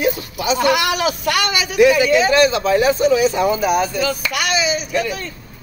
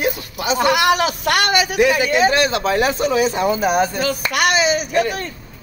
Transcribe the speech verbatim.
Esos pasos. Ah, lo sabes. Desde que entres a bailar solo esa onda haces. Lo sabes. Yo estoy...